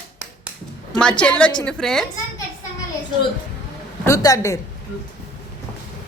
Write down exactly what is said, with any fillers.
మా చెల్లి వచ్చింది ఫ్రెండ్స్. Truth or dare?